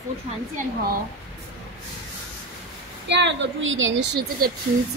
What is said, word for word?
浮船箭头。第二个注意点就是这个瓶子